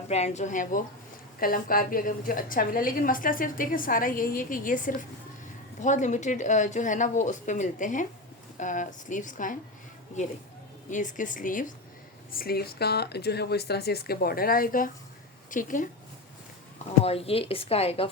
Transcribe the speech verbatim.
Brand जो है वो कलमकार भी अगर मुझे अच्छा मिला, लेकिन मसला सिर्फ देखें सारा यही है कि ये सिर्फ बहुत लिमिटेड जो है ना वो उस पर मिलते हैं। स्लीव्स का है ये रही, ये इसके स्लीव्स स्लीव्स का जो है वो इस तरह से इसके बॉर्डर आएगा, ठीक है। और ये इसका आएगा